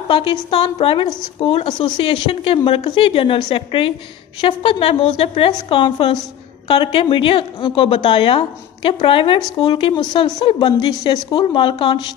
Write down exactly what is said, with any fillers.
Pakistan private school association के मरकज़ी general secretary शफकत महमूद ने प्रेस कॉन्फ्रेंस करके मीडिया को बताया कि प्राइवेट स्कूल की मुसलसल बंदिश से स्कूल मालकान